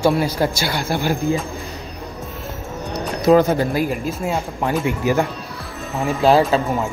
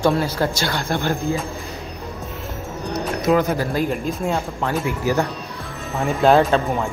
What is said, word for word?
तो हमने इसका अच्छा खासा भर दिया। थोड़ा सा गंदगी कर ली इसने, यहाँ पर पानी फेंक दिया था, पानी पिलाया, टब घुमा दिया।